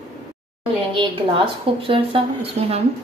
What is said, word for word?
लेंगे एक गिलास खूबसूरत सा, इसमें हम